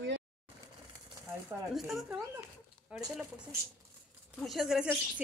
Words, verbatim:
Ahí para ¿No que... estaba grabando? Ahorita lo puse. Muchas gracias.